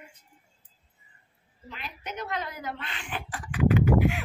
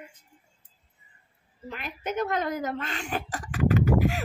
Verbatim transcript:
মায়ের থেকে ভালো দিতাম।